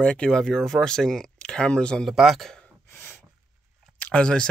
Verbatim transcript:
You have your reversing cameras on the back. As I said,